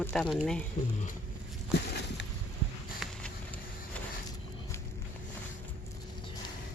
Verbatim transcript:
따먹네. 음.